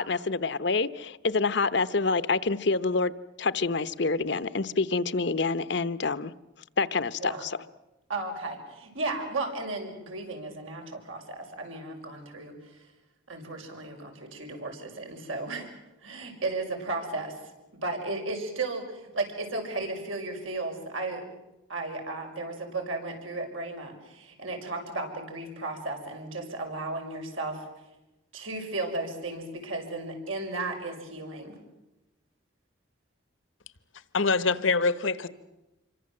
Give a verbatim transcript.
mess in a bad way, is in a hot mess of like, I can feel the Lord touching my spirit again and speaking to me again, and um, that kind of stuff. So. Oh, okay. Yeah. Well, and then grieving is a natural process. I mean, I've gone through, unfortunately, I've gone through two divorces, and so it is a process, but it is still like, it's okay to feel your feels. I, I, uh, there was a book I went through at Rhema, and it talked about the grief process and just allowing yourself to feel those things, because in, in that is healing. I'm going to jump in real quick.